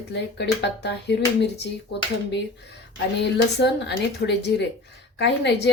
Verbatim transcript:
घेतलंय कढीपत्ता, हिरवी मिरची, कोथिंबीर आणि लसण आणि थोडे जिरे. काही नाही, जे